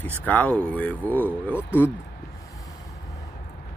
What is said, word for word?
fiscal, levou, levou tudo.